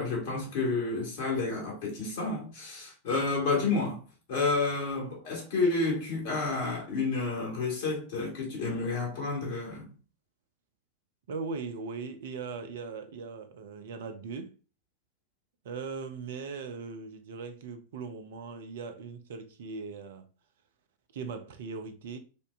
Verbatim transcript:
Je pense que ça a l'air appétissant. Euh, bah, dis-moi, euh, est-ce que tu as une recette que tu aimerais apprendre? Euh, oui, oui, il y a, il y a, il y a, euh, il y en a deux. Euh, mais euh, je dirais que pour le moment, il y a une seule qui est, euh, qui est ma priorité.